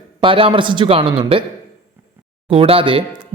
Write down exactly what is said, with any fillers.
പരാമർശിച്ചു കാണുന്നുണ്ട്. കൂടാതെ